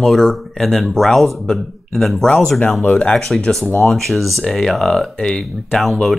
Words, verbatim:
Loader, and then browse, but and then browser download actually just launches a uh, a download